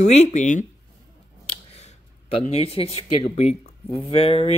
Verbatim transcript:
sleeping, but this is gonna be very